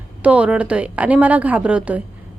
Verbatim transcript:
तो ओरडतोय आणि मला घाबरवतोय.